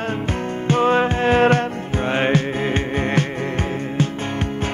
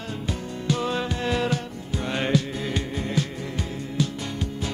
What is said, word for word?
Go ahead and try.